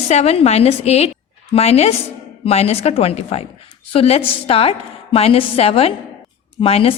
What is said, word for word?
seven minus eight minus minus का twenty-five. So let's start. Minus seven minus